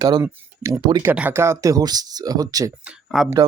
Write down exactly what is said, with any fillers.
কারণ পরীক্ষা ঢাকাতে হচ্ছে, আপ ডাউন